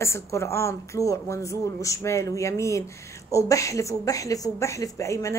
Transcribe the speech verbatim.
قص القرآن طلوع ونزول وشمال ويمين، وبحلف وبحلف وبحلف بأيمانات